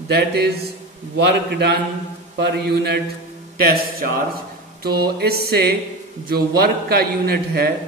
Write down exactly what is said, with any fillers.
that is work done per unit test charge. तो इससे जो वर्क का यूनिट है